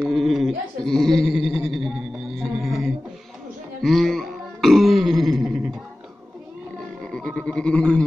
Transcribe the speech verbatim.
Я сейчас